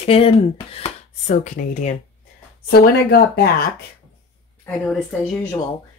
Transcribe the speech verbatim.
Kim. So Canadian. So when I got back, I noticed, as usual,